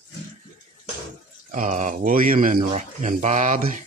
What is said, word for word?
uh, William and, and Bob